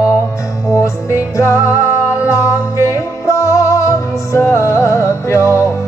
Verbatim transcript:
settinggal langit prong sepyo